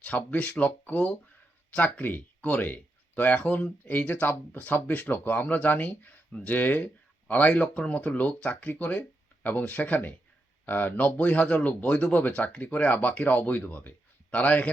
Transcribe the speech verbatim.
ছাব্বিশ লক্ষ চাকরি করে। তো এখন এই যে ছাব্বিশ লক্ষ, আমরা জানি যে আড়াই লক্ষের মতো লোক চাকরি করে এবং সেখানে নব্বই হাজার লোক বৈধভাবে চাকরি করে আর বাকিরা অবৈধভাবে। তারা এখানে